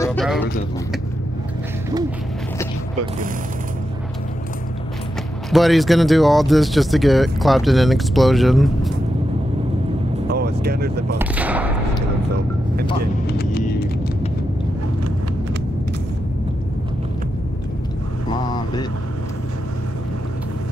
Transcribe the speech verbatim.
Bro, bro. But he's gonna do all this just to get clapped in an explosion. Oh, a scanner's about to kill himself. M K. Come on, bitch.